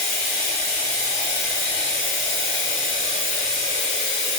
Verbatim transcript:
(no speech)